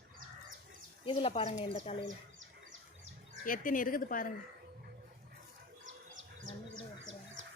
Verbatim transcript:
இதில் பாருங்கள், இந்த தலையில் எத்தனை இருக்குது பாருங்கள். மண்ணு கூட வைக்கிறேன்.